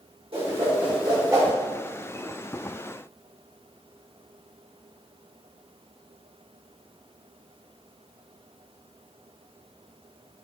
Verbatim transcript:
(no speech)